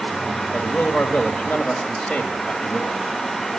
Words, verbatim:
But the rule of our village, none of us can stay there after midnight.